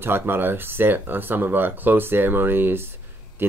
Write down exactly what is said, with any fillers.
talk about our, some of our close ceremonies, the